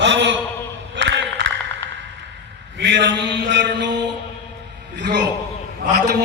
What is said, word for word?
మీరందరూ ఇదిగో మతము